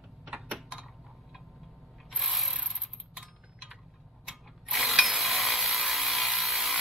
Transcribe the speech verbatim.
(no speech)